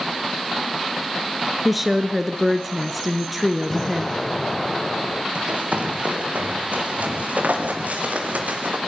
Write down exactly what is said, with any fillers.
He showed her the bird's nest in the tree overhead.